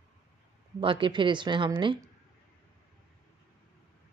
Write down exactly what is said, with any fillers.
बाकी फिर इसमें हमने